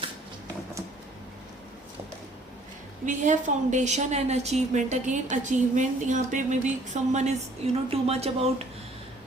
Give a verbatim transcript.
We have foundation and achievement. Again, achievement यहाँ पे maybe someone is you know too much about